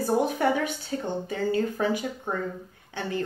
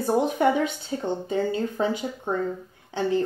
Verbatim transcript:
His old feathers tickled their new friendship grew, and the